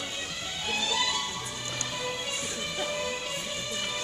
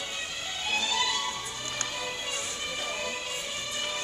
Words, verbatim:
(no speech)